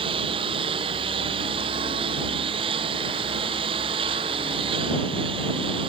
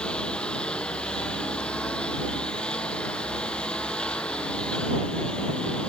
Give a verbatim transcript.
(no speech)